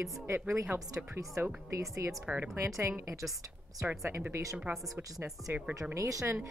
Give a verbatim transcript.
It really helps to pre-soak these seeds prior to planting. It just starts that imbibition process, which is necessary for germination.